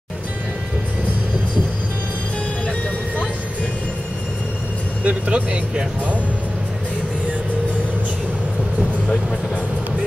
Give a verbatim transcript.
En loopt ook nog vast. Dat heb ik er ook één keer gehad. Een beetje maar gedaan.